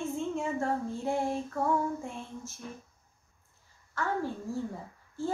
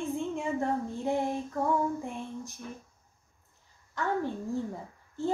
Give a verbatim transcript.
Dormirei contente. A menina